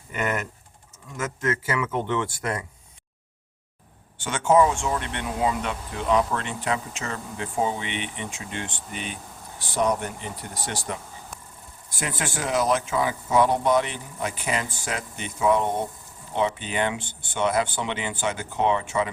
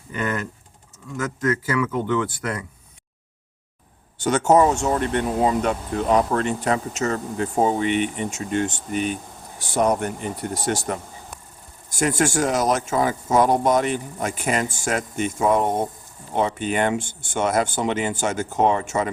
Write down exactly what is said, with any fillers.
and let the chemical do its thing. So the car has already been warmed up to operating temperature before we introduced the solvent into the system. Since this is an electronic throttle body, I can't set the throttle R P Ms, so I have somebody inside the car try to